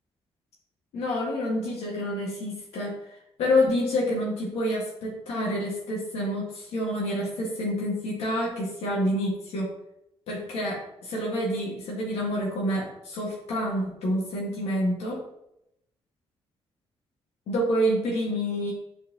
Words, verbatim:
No, lui non dice che non esiste, però dice che non ti puoi aspettare le stesse emozioni e la stessa intensità che si ha all'inizio, perché se lo vedi, se vedi l'amore come soltanto un sentimento, dopo i primi